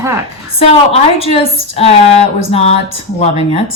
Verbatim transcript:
heck? So I just uh, was not loving it.